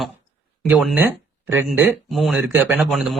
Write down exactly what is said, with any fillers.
இங்க ஒன்னு ரெண்டு மூணு இருக்கு. அப்ப என்ன பண்ணுது?